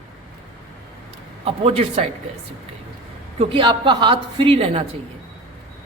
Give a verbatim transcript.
Opposite side का shift करिए, क्योंकि आपका हाथ फ्री रहना चाहिए।